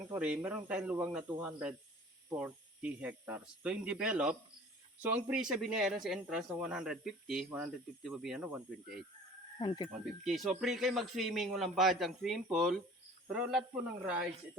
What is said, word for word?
Actually, meron tayong luwang na two hundred forty hectares to develop. So, ang pre sa binayaran sa entrance na one hundred fifty, one hundred fifty ba binayaran? one twenty-eight. one fifty. So, pre kayo mag-swimming, walang bayad ang swimming pool. Pero lahat po ng rides, ito